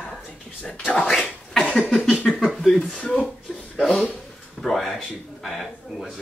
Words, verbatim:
I don't think you said talk. You don't think so? No. Bro, I actually, I wasn't.